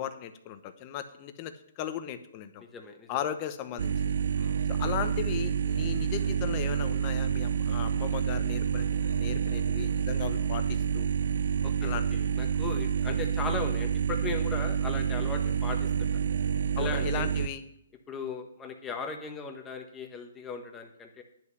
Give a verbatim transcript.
అలవాట్లు నేర్చుకొని ఉంటాం. చిన్న చిన్న చిన్న చిట్కాలు కూడా నేర్చుకొని ఉంటాం. నిజమే. నిజమే. ఆరోగ్యానికి సంబంధించింది. సో, అలాంటివి నీ నిజ జీవితంలో ఏమైనా ఉన్నాయా? మీ అమ్మ ఆహ్, అమ్మమ్మ గారు నేర్పినటివి నేర్పినటివి నిజంగా అవి పాటిస్తూ ఓకే. ఓకే. అలాంటివి? నాకు ఇ- అంటే చాలా ఉన్నాయి. అంటే ఇప్పటికి నేను కూడా అలాంటి అలవాటుని పాటిస్తుంటా. ఎలా అవునా? అంటే ఎలాంటివి? ఇప్పుడు మనకి ఆరోగ్యంగా ఉండడానికి, హెల్తీగా ఉండడానికి అంటే